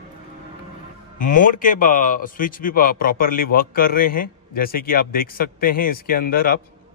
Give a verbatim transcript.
Mode के switch भी properly work कर रहे हैं, जैसे कि आप देख सकते हैं। इसके अंदर आप